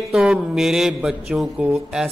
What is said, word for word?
तो मेरे बच्चों को